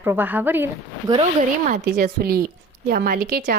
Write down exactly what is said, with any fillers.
प्रवाहावरील घरोघरी मातीच्या चुली या मालिकेच्या